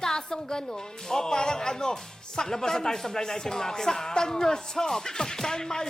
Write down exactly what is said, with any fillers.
kasong ganun. O parang ano, saktan, labas na tayo sa blind item natin. Saktan yourself, saktan my